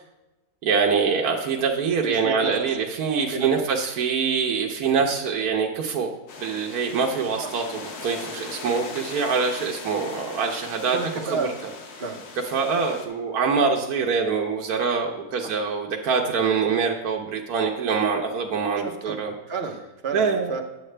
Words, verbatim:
يعني في تغيير يعني على القليلة، في في نَفَس، في في ناس يعني كفؤ بالهي ما في واسطات وبتضيف شو اسمه، بتيجي على شو اسمه، على شهاداتك كفاءات، وخبرتك، نعم، كفاءات وأعمار صغيرة يعني وزراء وكذا ودكاترة من أمريكا وبريطانيا كلّهم معن أغلبهم معن شُفت دكتوراه. فعلًا، فعلًا، إيه. ف